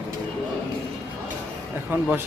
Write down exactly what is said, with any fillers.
এখন বসে